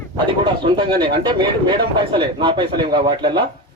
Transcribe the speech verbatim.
అది కూడా సొంతంగానే, అంటే మేడం పైసలే, నా పైసలేం కావు వాటిల్లో.